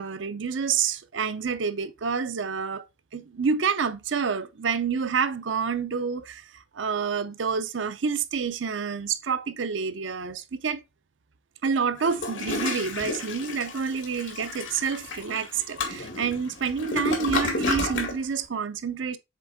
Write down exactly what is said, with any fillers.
uh, reduces anxiety because uh, you can observe when you have gone to uh, those uh, hill stations, tropical areas. We get a lot of greenery. By seeing that only we will get itself relaxed, and spending time near trees increases concentration